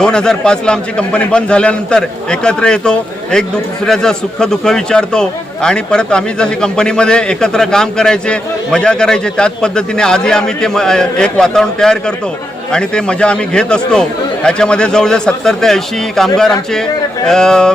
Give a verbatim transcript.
दोन हजार पाचला आमची कंपनी बंद झाल्यानंतर एकत्र येतो, एक दुसऱ्याचं सुख दुःख विचारतो आणि परत आम्ही जशी कंपनीमध्ये एकत्र काम करायचे, मजा करायचे, त्याच पद्धतीने आजही आम्ही ते एक वातावरण तयार करतो आणि ते मजा आम्ही घेत असतो। ह्याच्यामध्ये जवळजवळ सत्तर ते ऐंशी कामगार आमचे